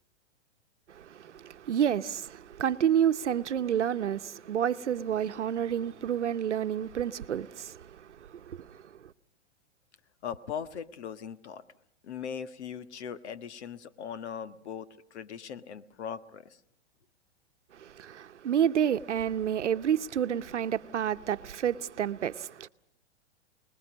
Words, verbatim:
Yes, continue centering learners' voices while honoring proven learning principles. A perfect closing thought. May future editions honor both tradition and progress. May they and may every student find a path that fits them best.